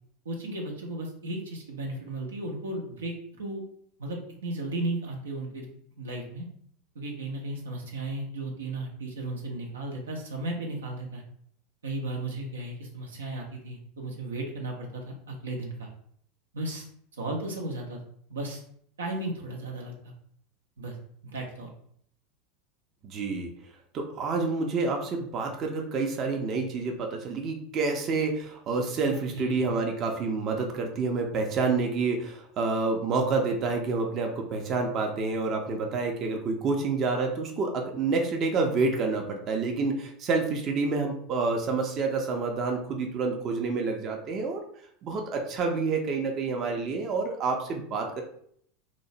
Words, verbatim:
Coaching के बच्चों को बस एक चीज़ की बेनिफिट मिलती है, उनको ब्रेक थ्रू मतलब इतनी जल्दी नहीं आते उनके लाइफ में, क्योंकि कहीं न कहीं समस्याएँ जो होती है ना, टीचर उनसे निकाल देता है, समय पे निकाल देता है। कई बार मुझे क्या है कि समस्याएँ आती थी, तो मुझे वेट करना पड़ता था अगले दिन का। बस सॉल्व तो सब हो जाता था, बस टाइमिंग थोड़ा ज़्यादा लगता था, बस दैट्स ऑल। जी। तो आज मुझे आपसे बात कर कर कई सारी नई चीज़ें पता चली कि कैसे अ, सेल्फ स्टडी हमारी काफ़ी मदद करती है, हमें पहचानने की अ, मौका देता है कि हम अपने आप को पहचान पाते हैं। और आपने बताया कि अगर कोई कोचिंग जा रहा है तो उसको अग नेक्स्ट डे का वेट करना पड़ता है, लेकिन सेल्फ स्टडी में हम अ, समस्या का समाधान खुद ही तुरंत खोजने में लग जाते हैं, और बहुत अच्छा भी है कहीं न कहीं हमारे लिए। और आपसे बात कर